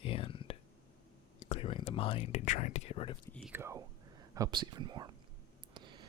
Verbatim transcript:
and clearing the mind and trying to get rid of the ego helps even more.